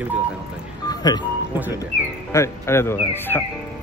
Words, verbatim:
てみてください、本当に。はい。面白いんで。はい、ありがとうございました。